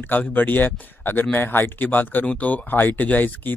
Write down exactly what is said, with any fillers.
काफ़ी बड़ी है। अगर मैं हाइट की बात करूँ तो हाइट जो है इसकी